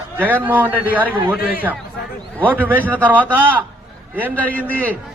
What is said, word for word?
జగన్మోహన్ రెడ్డి గారికి ఓటు వేశాం. ఓటు వేసిన తర్వాత ఏం జరిగింది?